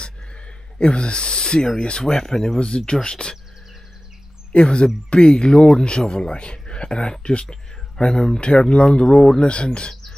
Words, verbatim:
it was a serious weapon. It was just, it was a big loading shovel, like, and I just, I remember tearing along the road in it, and